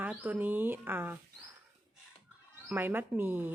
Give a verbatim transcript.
ตัวนี้อ่าไหมมัดหมี่